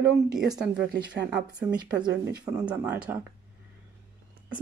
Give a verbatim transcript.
Die ist dann wirklich fernab für mich persönlich von unserem Alltag.